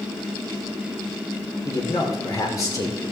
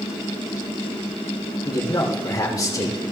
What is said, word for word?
He did not, perhaps, take